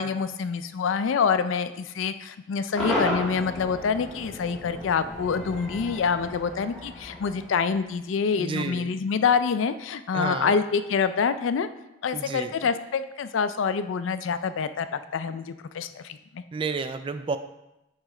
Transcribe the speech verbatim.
ये मुझसे मिस हुआ है और मैं इसे न सही करने में मतलब होता है ना कि सही करके आपको दूँगी या मतलब होता है ना कि मुझे टाइम दीजिए, ये जी। जो मेरी ज़िम्मेदारी है अ, आई हाँ। Will take care of that, है ना? ऐसे जी। करके रिस्पेक्ट के साथ सॉरी बोलना ज़्यादा बेहतर लगता है मुझे प्रोफेशनल फील्ड में। नहीं, नहीं, आपने बहुत